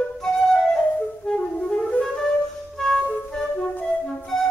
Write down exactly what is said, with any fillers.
(no speech)